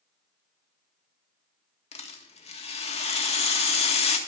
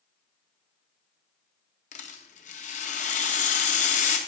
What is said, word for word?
(no speech)